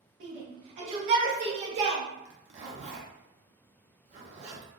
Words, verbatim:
And you'll never see me again.